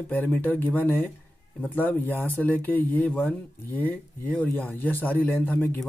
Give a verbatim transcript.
parameter given है, मतलब यहाँ से लेके ये वन, ये ये और यहाँ, ये सारी लेंथ हमें गिवन